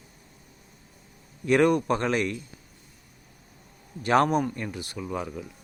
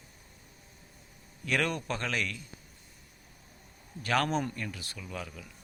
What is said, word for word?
இரவு பகலை ஜாமம் என்று சொல்வார்கள்.